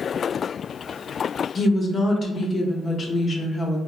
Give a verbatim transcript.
He was not to be given much leisure, however.